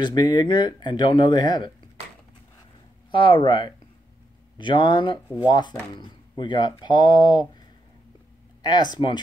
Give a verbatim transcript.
just be ignorant and don't know they have it. All right. John Wathen. We got Paul Assmuncher.